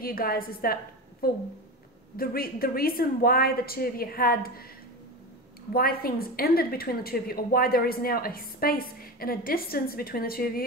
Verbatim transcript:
you guys is that for the re the reason why the two of you had, why things ended between the two of you, or why there is now a space and a distance between the two of you,